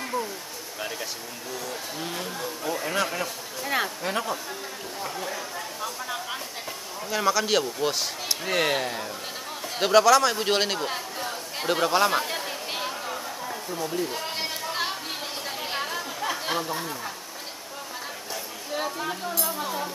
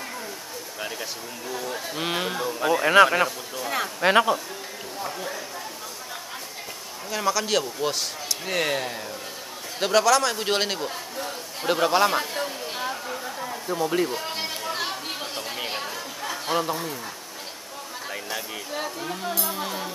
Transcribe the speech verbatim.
Bumbu. Nggak dikasih bumbu. Hmm. Bumbu oh enak enak. Enak. Enak kok. Ini makan dia bu, bos. Iya. Yeah. Udah berapa lama ibu jual ini bu? Udah berapa lama? Tuh mau beli bu? Oh lontong mie. Lain lagi. Hmm.